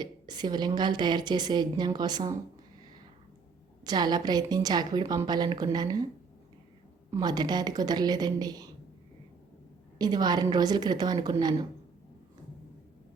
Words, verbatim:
శివలింగాలు తయారు చేసే యజ్ఞం కోసం చాలా ప్రయత్నించి ఆకివీడు పంపాలనుకున్నాను. మొదట అది కుదరలేదండి. ఇది వారం రోజుల క్రితం అనుకున్నాను.